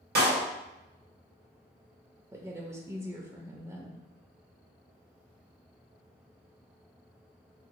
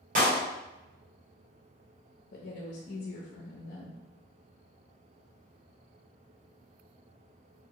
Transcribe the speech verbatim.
But yet it was easier for him then.